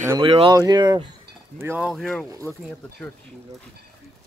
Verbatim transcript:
And we are all here, we all here looking at the church.